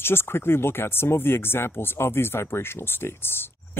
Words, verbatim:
just quickly look at some of the examples of these vibrational states.